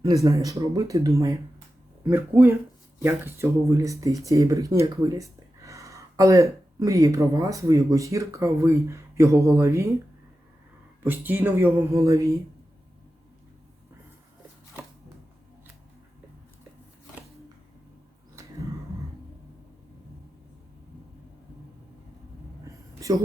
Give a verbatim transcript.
не знає, що робити, думає, міркує, як із цього вилізти, із цієї брехні, як вилізти. Але мріє про вас, ви його зірка, ви в його голові, постійно в його голові.